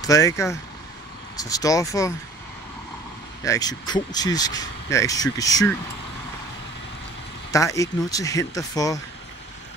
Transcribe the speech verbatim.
drikker, tager stoffer, jeg er ikke psykotisk, jeg er ikke psykisk syg. Der er ikke noget til hinder for